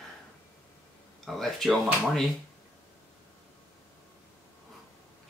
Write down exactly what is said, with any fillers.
I left you all my money.